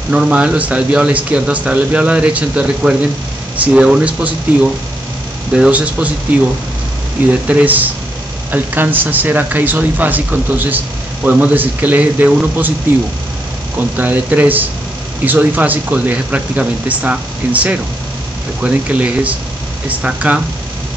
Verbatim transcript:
normal, o está desviado a la izquierda o está desviado a la derecha. Entonces recuerden, si D uno es positivo, D dos es positivo y D tres alcanza a ser acá isodifásico, entonces podemos decir que el eje D uno positivo contra D tres isodifásico, el eje prácticamente está en cero. Recuerden que el eje está acá